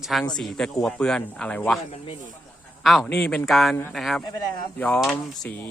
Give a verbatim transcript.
ช่างสีแต่กลัวเปื้อนอะไรวะอ้าวนี่เป็นการนะครับย้อมสี